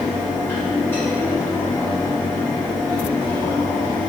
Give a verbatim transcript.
(no speech)